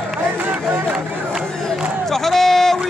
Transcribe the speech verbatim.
صحراوي